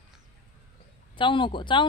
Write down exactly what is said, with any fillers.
चाउ नको चाउ